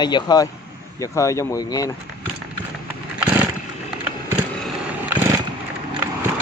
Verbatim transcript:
Giật hơi, giật hơi cho mọi người nghe nè.